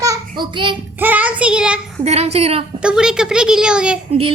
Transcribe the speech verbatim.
Okay. धराम से गिरा धराम से गिरा तो पूरे कपड़े गीले हो गए।